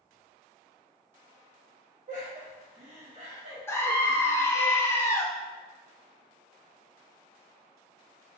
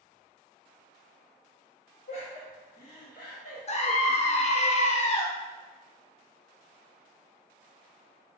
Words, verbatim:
(no speech)